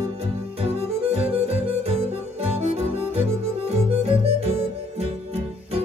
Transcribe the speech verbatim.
(no speech)